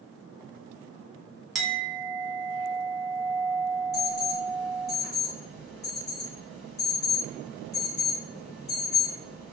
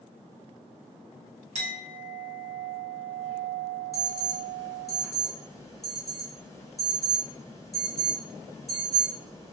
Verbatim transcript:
(no speech)